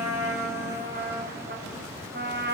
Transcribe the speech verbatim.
(no speech)